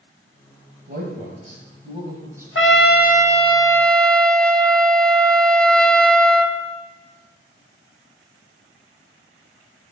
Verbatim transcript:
Likewise, you will look at this.